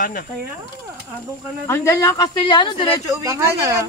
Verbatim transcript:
Kaya, agong ka na. Andyan lang Castellano, diretso uwi ka na.